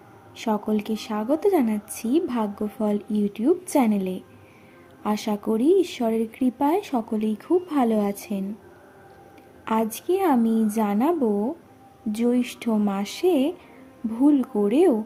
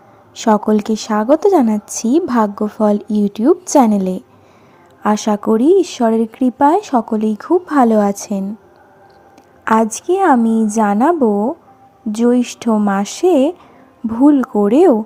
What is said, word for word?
সকলকে স্বাগত জানাচ্ছি ভাগ্যফল ইউটিউব চ্যানেলে। আশা করি ঈশ্বরের কৃপায় সকলেই খুব ভালো আছেন। আজকে আমি জানাবো জ্যৈষ্ঠ মাসে ভুল করেও